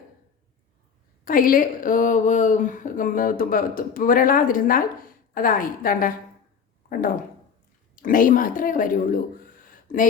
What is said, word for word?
കയ്യിൽ പുരളാതിരുന്നാൽ അതായി. ദാണ്ട കണ്ടോ, നെയ്യ് മാത്രമേ വരുള്ളൂ. നെയ്യ്